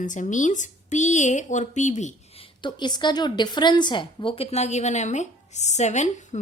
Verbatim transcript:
है, means P A और P B, तो इसका जो डिफरेंस है वो कितना गिवन है हमें, सेवन